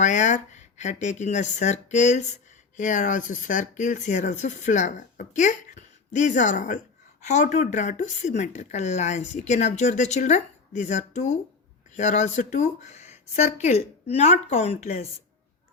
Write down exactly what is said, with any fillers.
Fire, here taking a circles, here also circles, here also flower. Okay, these are all how to draw two symmetrical lines. You can observe the children. These are two, here also two. Circle, not countless.